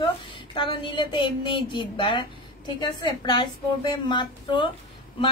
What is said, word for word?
তারা নিলে তো এমনিই জিতবে। ঠিক আছে, প্রাইস পড়বে মাত্র